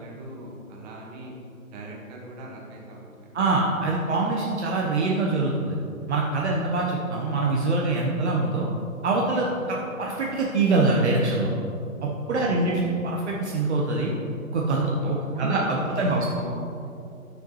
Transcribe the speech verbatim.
ఆ! అది కాంబినేషన్ చాలా రేర్‌గా జరుగుతుంది. మన కథ ఎంత బా చెప్తామో, మన విజువల్‌గా ఎంతలా ఉందో, అవతల కరెక్ట్ పర్ఫెక్ట్‌గా తీయగలగాలి డైరెక్షన్‌లో. అప్పుడే ఆ రెండిటికి పర్ఫెక్ట్ సింక్ అవుతది. ఒక కథ ఒక కథ అద్భుతంగా వస్తది.